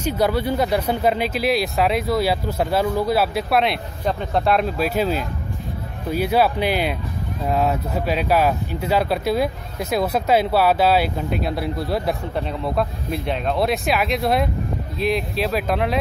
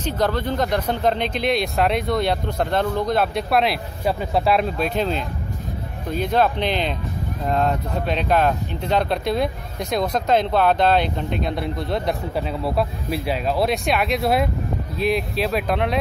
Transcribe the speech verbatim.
गर्भजून का दर्शन करने के लिए ये सारे जो यात्रु श्रद्धालु लोग आप देख पा रहे हैं कि अपने कतार में बैठे हुए हैं। तो ये जो अपने जो है पैरे का इंतजार करते हुए, जैसे हो सकता है इनको आधा एक घंटे के अंदर इनको जो है दर्शन करने का मौका मिल जाएगा। और इससे आगे जो है ये केब टनल है।